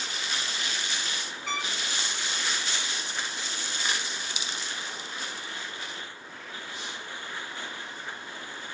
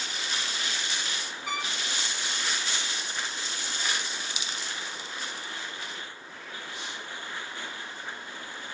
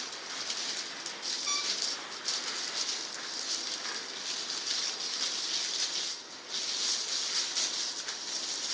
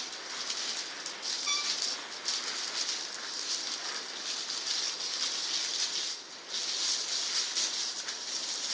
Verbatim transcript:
(no speech)